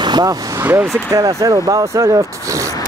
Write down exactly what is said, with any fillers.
Bom, eu sei que treinar cedo, o baú só